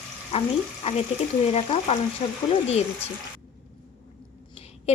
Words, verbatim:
আমি আগে থেকে ধুয়ে রাখা পালং শাকগুলো দিয়ে দিচ্ছি।